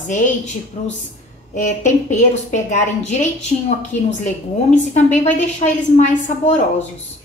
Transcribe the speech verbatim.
azeite, para os é, temperos pegarem direitinho aqui nos legumes e também vai deixar eles mais saborosos.